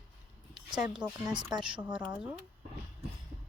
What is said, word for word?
Цей блок не з першого разу.